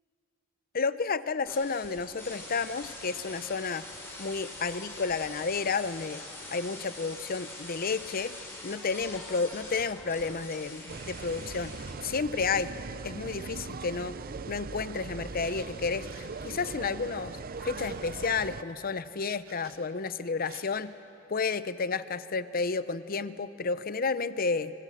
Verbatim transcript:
Lo que es acá la zona donde nosotros estamos, que es una zona muy agrícola ganadera, donde hay mucha producción de leche, no tenemos, no tenemos problemas de, de producción. Siempre hay, es muy difícil que no, no encuentres la mercadería que querés. Quizás en algunas fechas especiales, como son las fiestas o alguna celebración, puede que tengas que hacer el pedido con tiempo, pero generalmente